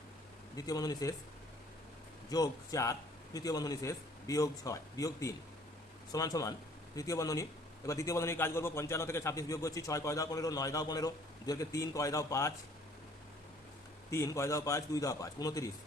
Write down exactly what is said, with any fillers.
দ্বিতীয় বন্ধনী শেষ, যোগ চার তৃতীয় বন্ধনী শেষ, বিয়োগ ছয় বিয়োগ তিন সমান সমান তৃতীয় বন্ধনী। এবার দ্বিতীয় বন্ধনীর কাজ করবো, পঞ্চান্ন থেকে ছাব্বিশ বিয়োগ করছি, ছয় কয় দাও পনেরো, নয় দাও পনেরো, দুইকে তিন কয় দাও পাঁচ, তিন কয় দাও পাঁচ, দুই দাও পাঁচ, উনত্রিশ